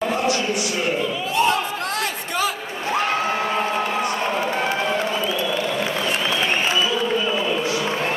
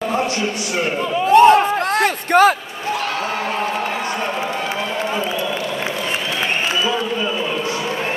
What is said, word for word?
Hutchinson. Oh, Scott! Scott!